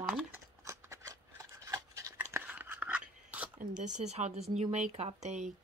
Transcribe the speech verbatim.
one. And this is how this new makeup, they